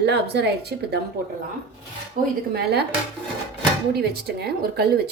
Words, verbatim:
நல்லா அப்சர்வ் ஆயிடுச்சு. இப்போ தம் போட்டுடலாம். இப்போ இதுக்கு மேலே மூடி வச்சுட்டுங்க ஒரு கல் வச்சு